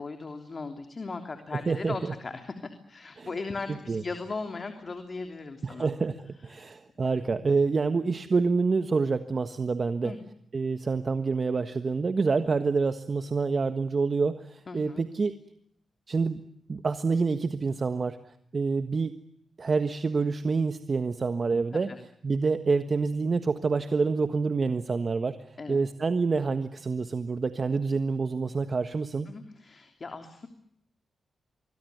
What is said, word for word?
Boyu da uzun olduğu için muhakkak perdeleri o takar. Bu evin artık bir Peki. yazılı olmayan kuralı diyebilirim sana. Harika. Eee, yani, bu iş bölümünü soracaktım aslında ben Hı de. hı. Eee, sen tam girmeye başladığında. Güzel, perdeler asılmasına yardımcı oluyor. Hı Eee, hı. peki, şimdi aslında yine iki tip insan var. Eee, bir her işi bölüşmeyi isteyen insan var evde. Tabii. Bir de ev temizliğine çok da başkalarını dokundurmayan insanlar var. Evet. Eee, sen yine hangi kısımdasın burada? Kendi düzeninin bozulmasına karşı mısın? Hı hı. Ya, aslın